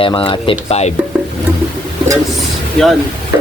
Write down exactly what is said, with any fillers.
Mga tip five. Friends, yan.